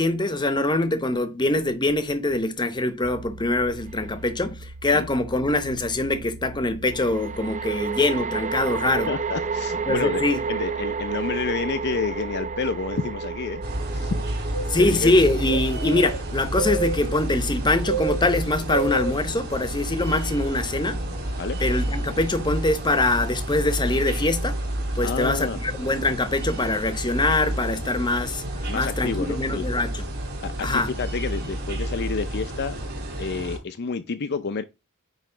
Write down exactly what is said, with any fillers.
sientes, o sea, normalmente cuando vienes de, viene gente del extranjero y prueba por primera vez el trancapecho, queda como con una sensación de que está con el pecho como que lleno, trancado, raro. Bueno, sí. el, el nombre le viene que, que ni al pelo, como decimos aquí, ¿eh? Sí, sí, y, y mira, la cosa es de que ponte el silpancho como tal es más para un almuerzo, por así decirlo, máximo una cena, ¿vale? Pero el trancapecho ponte es para después de salir de fiesta, pues ah. te vas a comer un buen trancapecho para reaccionar, para estar más, más, más activo, tranquilo, ¿no? menos borracho. Aquí fíjate que después de salir de fiesta eh, es muy típico comer